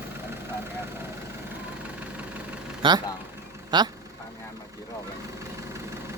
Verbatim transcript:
ทำงานมาฮะฮะทำงานมากี่รอบแล้ว